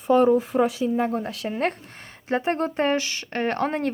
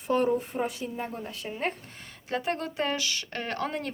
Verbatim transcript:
tworów roślin nagonasiennych, dlatego też one nie